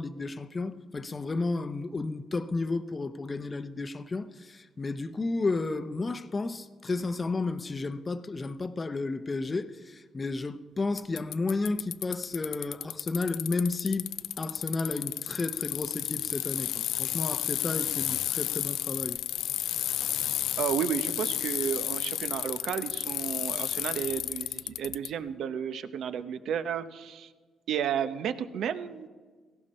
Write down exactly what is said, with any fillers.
Ligue des Champions, enfin qui sont vraiment au top niveau pour, pour gagner la Ligue des Champions. Mais du coup, euh, moi je pense, très sincèrement, même si j'aime pas, j'aime pas, pas le, le P S G, mais je pense qu'il y a moyen qu'il passe euh, Arsenal, même si Arsenal a une très très grosse équipe cette année, quoi. Franchement, Arteta, il fait du très très bon travail. Euh, oui, oui, je pense qu'en championnat local, ils sont, Arsenal est, deux, est deuxième dans le championnat d'Angleterre. Et euh, même